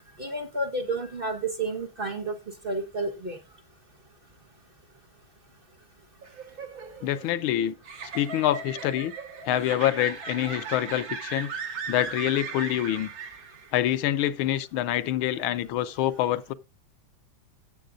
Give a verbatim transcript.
even though they don't have the same kind of historical weight. Definitely. Speaking of history, have you ever read any historical fiction that really pulled you in? I recently finished The Nightingale and it was so powerful.